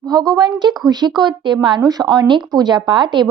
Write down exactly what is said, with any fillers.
ভগবানকে খুশি করতে মানুষ অনেক পূজা পাঠ এবং